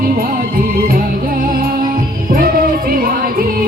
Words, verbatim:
Shivaji Raja Prabhu Shivaji